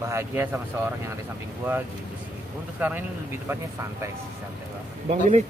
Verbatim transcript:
bahagia sama seorang yang ada di samping gua gitu sih. Untuk sekarang ini lebih tepatnya santai sih, santai banget. Bang Willy,